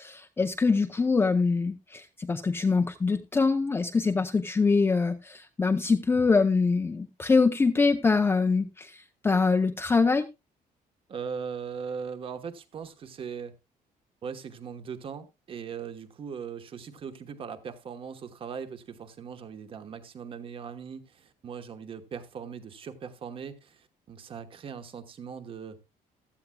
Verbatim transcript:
Est-ce que du coup, hem, c'est parce que tu manques de temps? Est-ce que c'est parce que tu es, heu, bah, un petit peu, hem, préoccupé par, hem, par, heu, le travail? Heu, bah, en fait, je pense que c'est ouais, c'est que je manque de temps et heu, du coup, heu, je suis aussi préoccupé par la performance au travail parce que forcément, j'ai envie d'aider un maximum ma meilleure amie. Moi, j'ai envie de performer, de surperformer. Donc ça crée un sentiment de